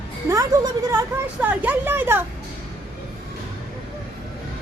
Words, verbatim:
Nerede olabilir arkadaşlar? Gel İlayda.